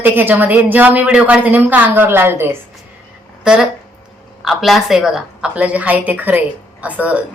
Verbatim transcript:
प्रत्येक ह्याच्यामध्ये जेव्हा मी व्हिडिओ काढते नेमका अंगावर लाल ड्रेस, तर आपलं असं आहे बघा, आपलं जे आहे ते खरं आहे असं